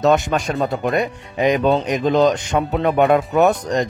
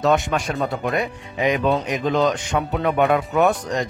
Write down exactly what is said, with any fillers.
দশ মাসের মতো করে, এবং এগুলো সম্পূর্ণ বর্ডার ক্রস,